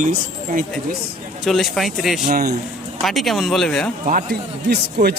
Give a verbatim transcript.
পঁয়ত্রিশ চল্লিশ পঁয়ত্রিশ। হ্যাঁ পাটি কেমন বলে ভাইয়া? পাটি বিশ কই